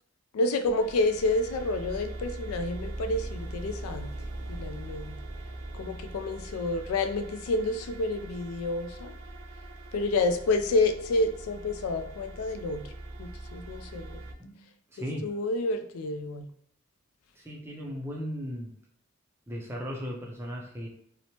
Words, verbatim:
No sé, como que ese desarrollo del personaje me pareció interesante, finalmente. Como que comenzó realmente siendo súper envidiosa, pero ya después se, se, se empezó a dar cuenta del otro. Entonces, no sé, Sí, estuvo divertido igual. sí, tiene un buen desarrollo de personaje.